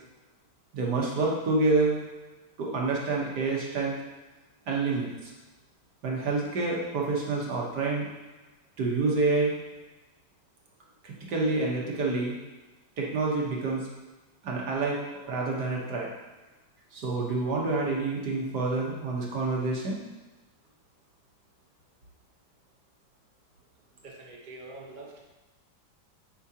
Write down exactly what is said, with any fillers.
They must work together to understand A I strength and limits. When healthcare professionals are trained to use A I critically and ethically, technology becomes an ally rather than a threat. So, do you want to add anything further on this conversation? Definitely, you're on left.